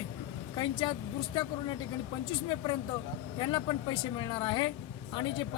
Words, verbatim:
काहींच्या दुरुस्त्या करून या ठिकाणी पंचवीस मे पर्यंत त्यांना पण पैसे मिळणार आहे आणि जे